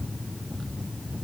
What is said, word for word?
(no speech)